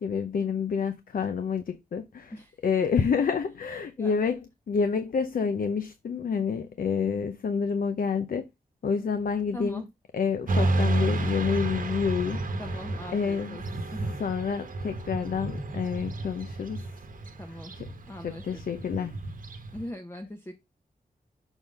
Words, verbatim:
gibi benim biraz karnım acıktı. Ee, yemek yemek de söylemiştim. Hani e, sanırım o geldi. O yüzden ben gideyim Tamam. e, ufaktan bir yemeği yiyeyim. Tamam. Ee, Afiyet olsun. sonra tekrardan e, konuşuruz. Tamam. Çok, çok Anlaşıldı. teşekkürler. Ben teşekkür